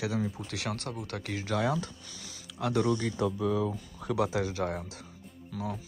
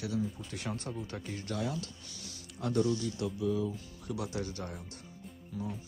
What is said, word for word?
siedem i pół tysiąca był to jakiś Giant, a drugi to był chyba też Giant. No,